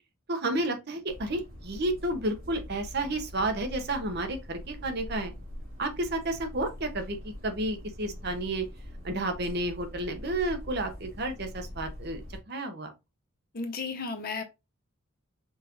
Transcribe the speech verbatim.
तो हमें लगता है कि अरे! ये तो बिल्कुल ऐसा ही स्वाद है जैसा हमारे घर के खाने का है। आपके साथ ऐसा हुआ क्या कभी कि कभी किसी स्थानीय ढाबे ने, होटल ने बिल्कुल आपके घर जैसा स्वाद अ, चखाया हो आप? जी हाँ, मैं